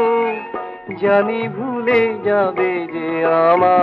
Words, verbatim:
জানি ভুলে যাবে যে আমার